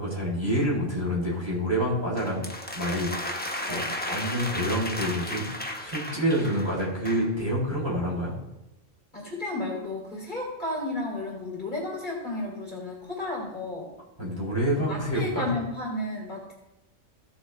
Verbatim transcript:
잘 이해를 못해서 그런데 혹시 노래방 과자라는 말이 어, 완전 대형 그 술집에서 주는 과자 그 대형 그런 걸 말한 거야? 아, 초대형 말고 그 새우깡이랑 뭐 이런 거 우리 노래방 새우깡이라고 부르잖아요. 커다란 거. 아니, 노래방 마트에 새우깡? 가면 파는 마트